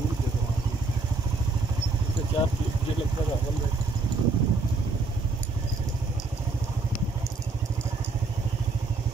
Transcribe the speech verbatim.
चार मुझे लगता है रावल है।